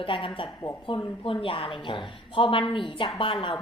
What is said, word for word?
การกำจัดปลวกพ่นพ่นยาอะไรเงี้ยพอมันหนีจากบ้านเรา